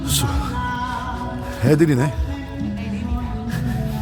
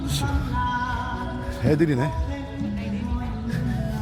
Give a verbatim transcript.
애들이네.